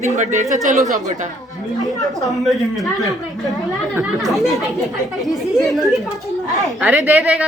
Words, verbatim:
दिन बर्थडे चलो सब बेटा सामने की मिलते। अरे दे देगा